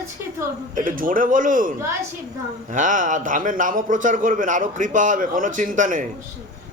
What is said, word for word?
একটু জোরে বলুন। হ্যাঁ, ধামের নামও প্রচার করবেন, আরো কৃপা হবে, কোনো চিন্তা নেই।